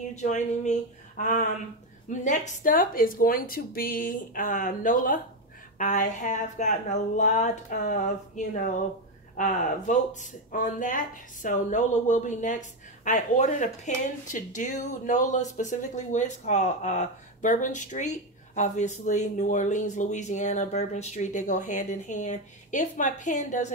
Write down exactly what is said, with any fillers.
you joining me. Um, next up is going to be uh, NOLA. I have gotten a lot of, you know, uh, votes on that, so NOLA will be next. I ordered a pin to do NOLA specifically with called uh, Bourbon Street. Obviously, New Orleans, Louisiana, Bourbon Street, they go hand in hand. If my pin doesn't